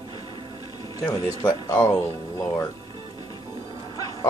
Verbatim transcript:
Damn it, this play. Oh, Lord.